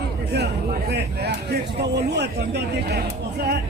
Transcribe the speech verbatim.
对，可以知道我录了，转到这个，我是按。